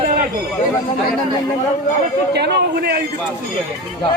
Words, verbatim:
কেন ওখানে